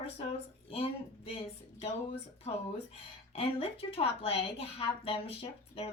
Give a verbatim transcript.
torsos in this doze pose, and lift your top leg, have them shift their